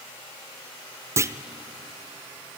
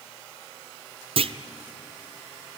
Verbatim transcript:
(no speech)